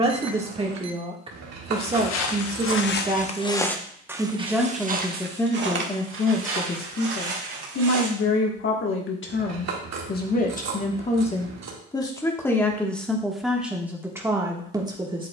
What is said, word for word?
arrested this patriarch for such, considering his vast age, in conjunction with his affinity and influence with his people, he might very properly be termed as rich and imposing, though strictly after the simple fashions of the tribe with his